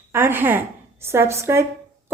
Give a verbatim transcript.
আর হ্যাঁ, সাবস্ক্রাইব